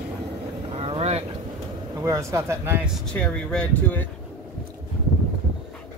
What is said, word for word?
All right, and where it's got that nice cherry red to it.